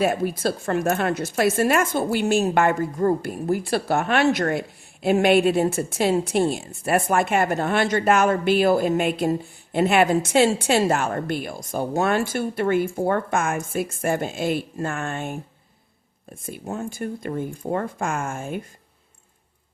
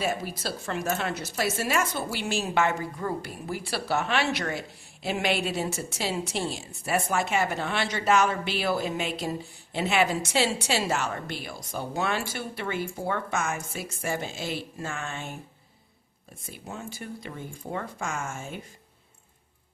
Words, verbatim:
that we took from the hundreds place. And that's what we mean by regrouping. We took a hundred and made it into ten tens. That's like having a hundred dollar bill and making and having ten ten dollar bills. So one, two, three, four, five, six, seven, eight, nine. Let's see, one, two, three, four, five,